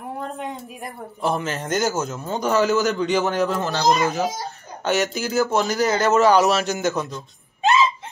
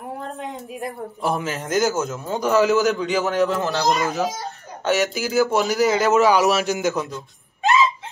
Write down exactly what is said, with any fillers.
और मेहंदी देखो ओ मेहंदी देखो मु तो भाविली बोधे वीडियो बनैबा पे मना कर दउछो आ एतिकी टिके पनीर एडे बड़ आलू आनचन देखंतु